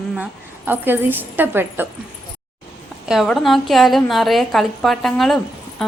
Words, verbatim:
ഒക്കെ അത് ഇഷ്ടപ്പെട്ടു. എവിടെ നോക്കിയാലും നിറയെ കളിപ്പാട്ടങ്ങളും